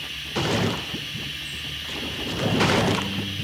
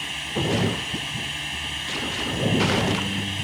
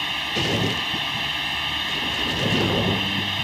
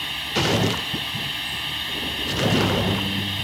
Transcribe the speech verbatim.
(no speech)